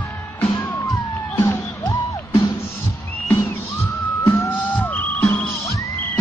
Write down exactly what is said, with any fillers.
(no speech)